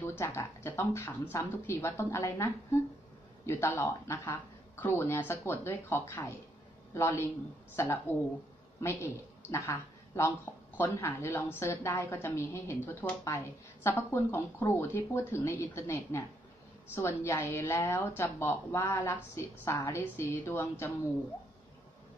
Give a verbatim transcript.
รู้จักอ่ะจะต้องถามซ้ำทุกทีว่าต้นอะไรนะอยู่ตลอดนะคะครูเนี่ยสะกดด้วยขอไข่ลอลิงสระอูไม่เอกนะคะลองค้นหาหรือลองเซิร์ชได้ก็จะมีให้เห็นทั่วๆไปสรรพคุณของครูที่พูดถึงในอินเทอร์เน็ตเนี่ยส่วนใหญ่แล้วจะบอกว่ารักษาฤๅษีดวงจมูก